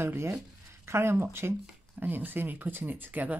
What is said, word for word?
folio. Carry on watching and you can see me putting it together.